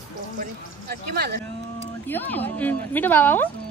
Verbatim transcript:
Aqui, mano. Mira, bawa.